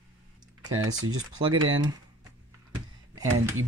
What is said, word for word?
Okay, so you just plug it in and you